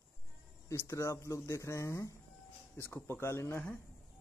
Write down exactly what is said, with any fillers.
इस तरह आप लोग देख रहे हैं, इसको पका लेना है।